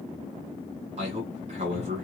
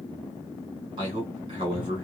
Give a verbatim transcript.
I hope, however,